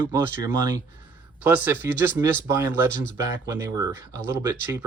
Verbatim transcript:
most of your money. Plus, if you just miss buying Legends back when they were a little bit cheaper,